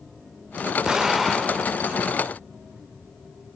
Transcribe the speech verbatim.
(no speech)